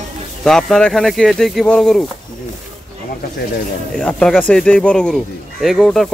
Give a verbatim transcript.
তো আপনার এখানে কি এটাই কি বড় গরু? জি, আমার কাছে এটাই বড়। আপনার কাছে এটাই বড় গরু? এই গরুটার